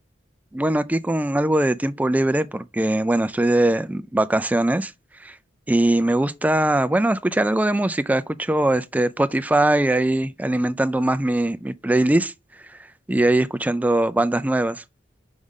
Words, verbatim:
Bueno, aquí con algo de tiempo libre porque, bueno, estoy de vacaciones y me gusta, bueno, escuchar algo de música. Escucho este Spotify ahí alimentando más mi, mi playlist y ahí escuchando bandas nuevas.